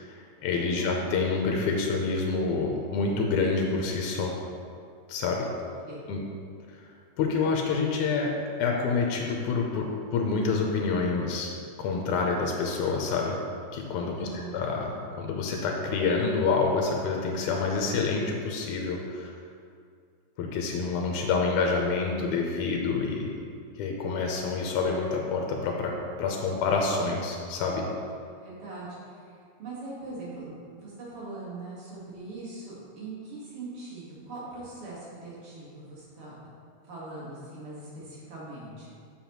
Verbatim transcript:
Ele já tem um perfeccionismo muito grande por si só, sabe. Por quê? Hum, porque eu acho que a gente é é acometido por por por muitas opiniões contrárias das pessoas, sabe. Que quando você Uhum. tá quando você tá criando algo, essa coisa tem que ser a mais excelente possível, porque senão ela não te dá um engajamento devido e e aí começam isso abre muita porta pra pra para as comparações, sabe. Verdade. Mas aí, por exemplo, você está falando, né, sobre isso, em que sentido? Qual processo criativo você está falando, assim, mais especificamente?